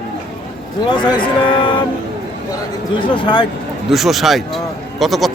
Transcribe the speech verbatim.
জোড়া চাইছিলাম দুশো ষাট দুশো ষাট কত কত